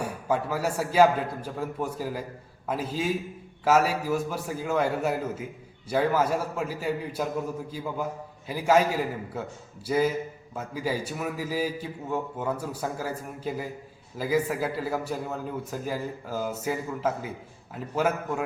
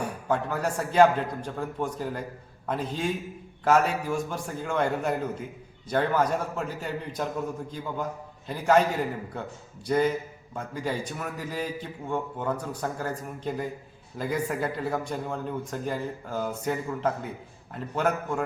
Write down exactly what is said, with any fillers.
पाठीमागल्या सगळे अपडेट तुमच्यापर्यंत पोस्ट केलेले आहेत आणि ही काल एक दिवसभर सगळीकडे व्हायरल झालेली होती. ज्यावेळी माझ्या हातात पडली त्यावेळी मी विचार करत होतो की बाबा ह्याने काय केलं नेमकं, जे बातमी द्यायची म्हणून दिली की पोरांचं नुकसान करायचं म्हणून केलं. लगेच सगळ्या टेलिकॉम चॅनलवाल्यांनी उचलली आणि सेंड करून टाकली आणि परत पोरं